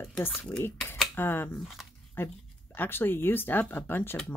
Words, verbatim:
this week. Um, I actually used up a bunch of